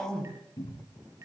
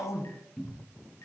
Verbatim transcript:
On.